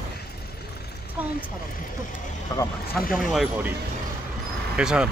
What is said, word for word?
처음처럼. 잠깐만, 상경이와의 거리. 괜찮아.